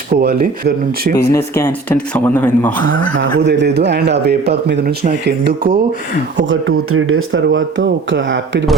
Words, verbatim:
పోవాలి దగ్గర నుంచి. బిజినెస్ కి ఇన్స్టెంట్ సంబంధం ఏంది మా నాకు తెలియదు. అండ్ ఆ వేపాక్ మీద నుంచి నాకు ఎందుకో ఒక టూ త్రీ డేస్ తర్వాత ఒక యాపిల్